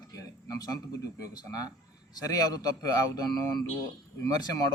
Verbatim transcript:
ಅಂತೇಳಿ ನಮ್ಮ ಸ್ವಂತ ಬುದ್ಧಿ ಉಪಯೋಗಿಸೋಣ. ಸರಿ ಯಾವುದು ತಪ್ಪು ಯಾವುದನ್ನೋ ಒಂದು ವಿಮರ್ಶೆ ಮಾಡೋ